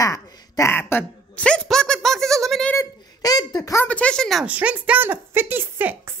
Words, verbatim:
that. That. But since Blackwood Fox is eliminated, it, the competition now shrinks down to fifty-six.